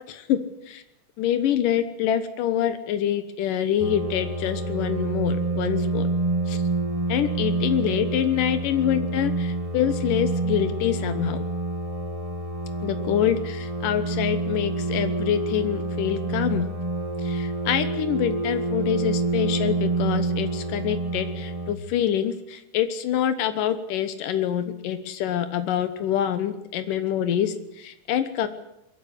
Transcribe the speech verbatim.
Maybe let leftover re- uh, reheated just one more, once more. And eating late at night in winter feels less guilty somehow. The cold outside makes everything feel calmer. I think winter food is special because it's connected to feelings. It's not about taste alone, it's uh, about warmth and memories and comfort.